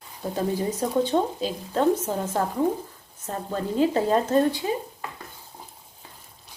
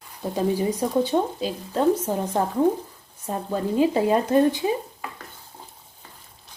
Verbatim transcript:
તો તમે જોઈ શકો છો એકદમ સરસ આપણું શાક બનીને તૈયાર થયું છે।